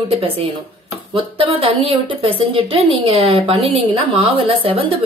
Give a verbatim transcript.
விட்டு பிசையணும். மொத்தமா தண்ணியை விட்டு பிசைஞ்சிட்டு நீங்க பண்ணினீங்கன்னா மாவு எல்லாம் செவந்து